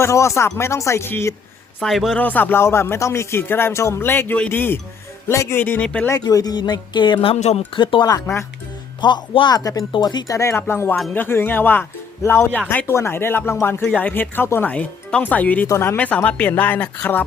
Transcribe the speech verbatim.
เบอร์โทรศัพท์ไม่ต้องใส่ขีดใส่เบอร์โทรศัพท์เราแบบไม่ต้องมีขีดก็ได้ท่านผู้ชมเลข ยู ไอ ดี เลข ยู ไอ ดี นี้เป็นเลข ยู ไอ ดี ในเกมนะท่านผู้ชมคือตัวหลักนะเพราะว่าจะเป็นตัวที่จะได้รับรางวัลก็คือง่ายว่าเราอยากให้ตัวไหนได้รับรางวัลคืออยากให้เพชรเข้าตัวไหนต้องใส่ ยู ไอ ดี ตัวนั้นไม่สามารถเปลี่ยนได้นะครับ